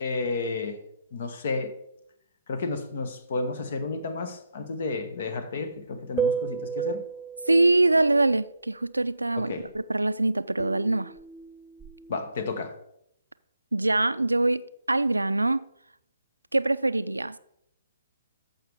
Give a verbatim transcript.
eh, no sé, creo que nos, nos podemos hacer unita más antes de, de dejarte ir, que creo que tenemos cositas que hacer. Sí, dale, dale, que justo ahorita Ok, voy a preparar la cenita, pero dale nomás. va, te toca. Ya, yo voy al grano. ¿Qué preferirías?